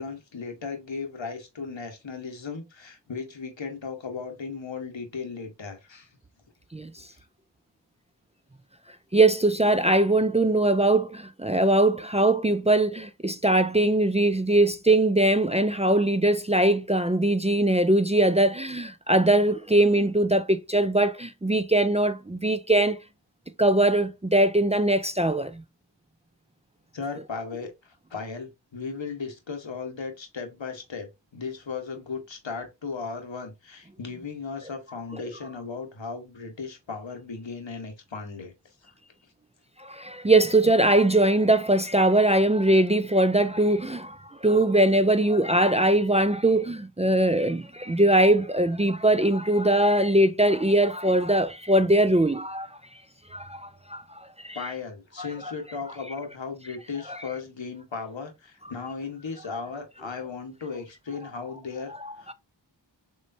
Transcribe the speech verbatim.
violence later gave rise to nationalism, which we can talk about in more detail later. Yes. Yes, Tushar, I want to know about about how people starting resisting them and how leaders like Gandhi ji, Nehru ji, other other came into the picture. But we cannot we can cover that in the next hour. Sure, Pavel, Payal, we will discuss all that step by step. This was a good start to our one, giving us a foundation about how British power began and expanded. Yes, Tushar, I joined the first hour. I am ready for the two two whenever you are. I want to uh, dive uh, deeper into the later year for the for their rule. Payal, since we talk about how British first gained power, now in this hour I want to explain how their